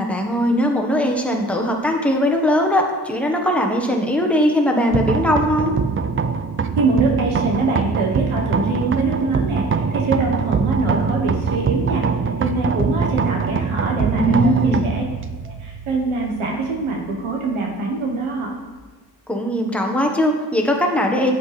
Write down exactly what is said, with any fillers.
Bạn ơi, nếu một nước Asian tự hợp tác riêng với nước lớn đó, chuyện đó nó có làm Asian yếu đi khi mà bàn về Biển Đông không? Khi một nước Asian đó bạn tự thiết thỏa thuận riêng với nước lớn nè, thì sự đồng thuận có nội khối bị suy yếu nha. Điều này cũng sẽ tạo kẽ hở để mà nước lớn chia sẻ, nên làm giảm cái sức mạnh của khối trong đàm phán luôn đó. Cũng nghiêm trọng quá chứ. Vậy có cách nào để